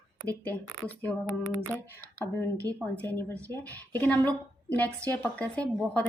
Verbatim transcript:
देखते हैं पूछती होगा मम्मी से अभी उनकी कौन सी एनिवर्सरी है, लेकिन हम लोग नेक्स्ट ईयर पक्का से बहुत